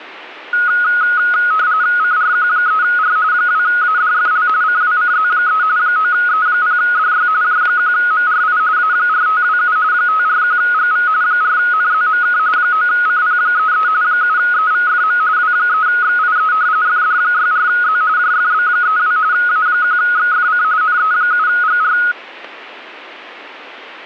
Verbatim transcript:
(no speech)